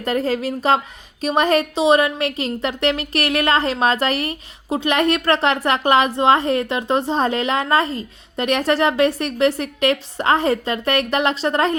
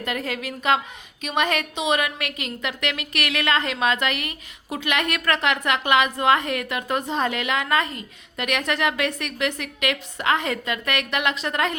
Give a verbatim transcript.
तर हे विणकाम किंवा हे तोरण मेकिंग तर ते मी केलेलं आहे. माझाही कुठलाही प्रकारचा क्लास जो आहे तर तो झालेला नाही. तर याच्या ज्या बेसिक बेसिक टिप्स आहेत तर ते एकदा लक्षात राहील